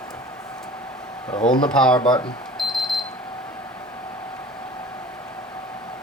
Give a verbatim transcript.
Holding the power button.